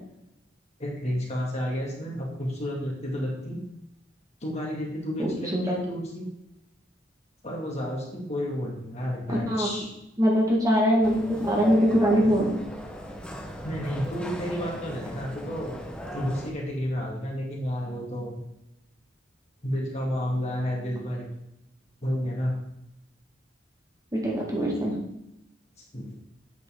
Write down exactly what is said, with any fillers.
ये तेज कहाँ से आ गया इसमें, अब खूबसूरत लगती तो लगती, तू गाली देती तू भी अच्छी लगती। खूबसूरत। क्यूट सी। पर वो ज्यादा उसकी कोई वो नहीं यार, हाँ, मैच। मतलब तू चाह रहा है मतलब तू चाह रहा है मैं तेरे को गाली दूँ। नहीं नहीं, तू मेरी बात कर रहा है ना, तू तो तू दूसरी कैटेगरी में आ गई ना, लेकिन यार वो तो दिल का मामला है, दिल भाई, वही है ना। पिटेगा तू मेरे से।